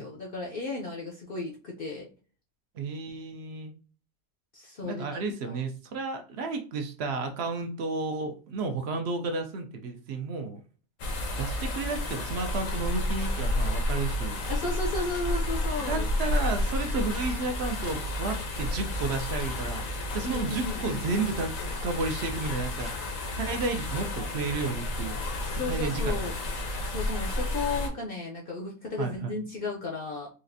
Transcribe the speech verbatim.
だから エーアイ のあれがすごいくて、えー、そうなんかあれですよね。それはライクしたアカウントの他の動画出すんって別にもう出してくれなくてもそのアカウントの人気っていうのは分かるし、あ、そうそうそうそうそうそうだったらそれと不随一アカウントを割ってじゅっこ出してあげたら、でそのじゅっこ全部深掘りしていくみたいなやつが最大率もっと増えるよねっていう。そうそうそうそう、そこがね、なんか動き方が全然違うから、はいはい